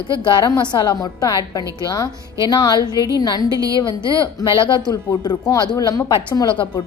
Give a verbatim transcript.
கரம் மசாலா மட்டும் ஆட் பண்ணிக்கலாம். ஏன்னா ஆல்ரெடி நண்டுலேயே வந்து மிளகாத்தூள் போட்டிருக்கோம், அதுவும் இல்லாமல் பச்சை மிளகா போட்டு